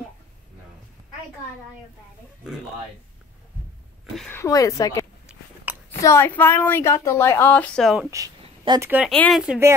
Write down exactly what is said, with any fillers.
Yeah. No. I got diabetic. You lied. Wait a second. So I finally got the light off, so that's good. And it's very